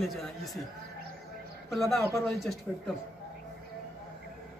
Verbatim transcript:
EC వాళ్ళంతా upper వాళ్ళు chest పెట్టాం